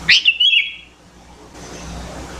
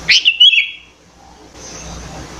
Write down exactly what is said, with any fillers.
(no speech)